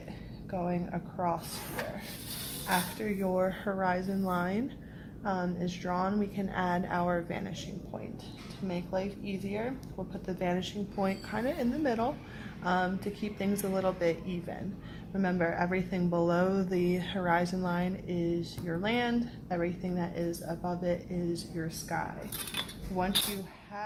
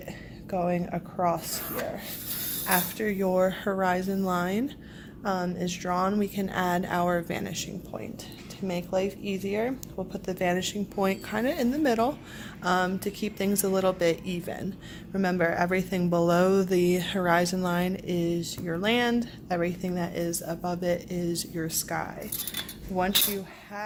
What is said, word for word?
going across here. After your horizon line um, is drawn, we can add our vanishing point. To make life easier, we'll put the vanishing point kind of in the middle um, to keep things a little bit even. Remember, everything below the horizon line is your land, everything that is above it is your sky. Once you have